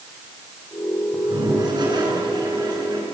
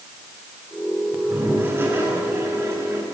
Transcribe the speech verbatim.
(no speech)